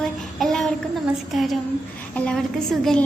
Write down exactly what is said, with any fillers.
എല്ലാവർക്കും നമസ്കാരം. എല്ലാവർക്കും സുഖം.